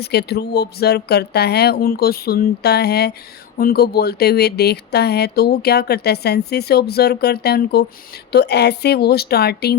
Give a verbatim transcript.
इसके through observe करता है, उनको सुनता है, उनको बोलते हुए देखता है, तो वो क्या करता है सेंसेस से ऑब्ज़र्व करता है उनको। तो ऐसे वो स्टार्टिंग